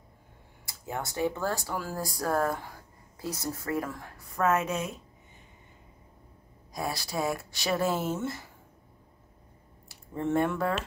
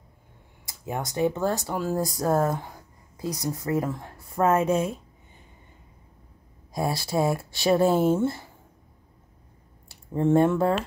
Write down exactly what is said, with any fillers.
Y'all stay blessed on this uh, Peace and Freedom Friday. Hashtag Shadame. Remember,